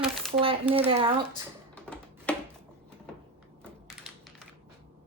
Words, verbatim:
flatten it out.